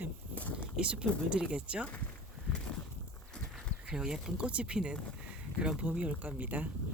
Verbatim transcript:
이 숲을 물들이겠죠. 그리고 예쁜 꽃이 피는 그런 봄이 올 겁니다.